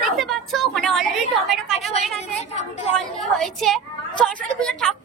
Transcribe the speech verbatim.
দেখতে পাচ্ছ ওখানে অলরেডি টমেটো কাটা হয়ে গেছে, ঠাকুর জল হয়েছে। সরস্বতী পুজোর ঠাকুর